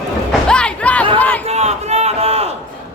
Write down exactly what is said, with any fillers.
Ej, brawo! Brawo!